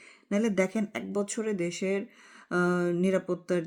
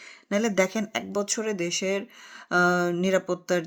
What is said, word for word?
নাহলে দেখেন এক বছরে দেশের আ নিরাপত্তার